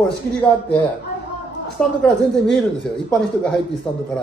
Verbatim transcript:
仕切りがあって、スタンドから全然見えるんですよ。一般の人が入ってスタンドから。